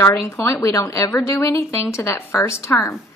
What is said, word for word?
starting point. We don't ever do anything to that first term.